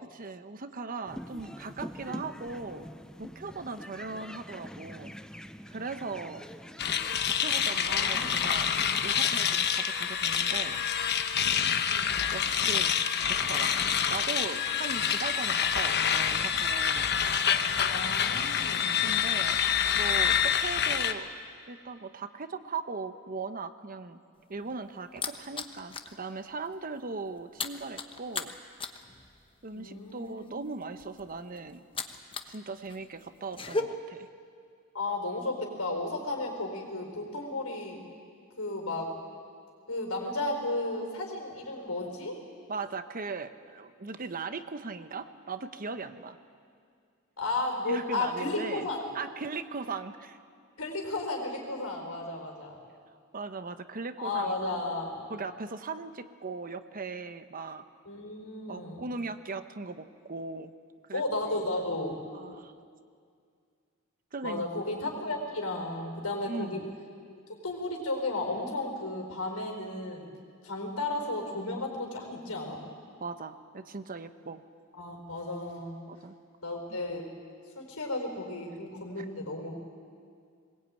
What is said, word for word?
그치. 오사카가 좀 가깝기도 하고 도쿄보단 저렴하더라고. 그래서 도쿄보다 나은 오사카를 좀 자주 가게 되는데 역시 좋더라. 나도 한 두 달 전에 갔다 왔어, 오사카를. 근데 뭐 호텔도 일단 뭐 다 쾌적하고 워낙 그냥 일본은 다 깨끗하니까. 그 다음에 사람들도 친절했고 음식도 너무 맛있어서 나는 진짜 재미있게 갔다 왔던 것 같아. 아, 너무 좋겠다. 오사카면 거기 그 도톤보리 그 막 그 남자 그 사진 이름 뭐지? 맞아, 그 뭐지, 라리코상인가? 나도 기억이 안 나. 아, 뭐, 기억은 아 나는데 글리코산. 아 글리코상. 글리코산 글리코산 맞아 맞아. 맞아 맞아, 아, 맞아 글리코상. 거기 맞아. 앞에서 사진 찍고 옆에 막 막 음. 오코노미야끼 같은 거 먹고 어, 나도 그랬었어. 나도. 진짜 맞아. 거기 재밌었어. 타코야끼랑 그다음에 응. 거기 토토보리 쪽에 막 엄청 그 밤에는 강 따라서 조명 같은 거 쫙 있지 않아? 맞아. 야, 진짜 예뻐. 아, 맞아. 맞아. 나 그때 술 취해가지고 거기 그 걷는데 너무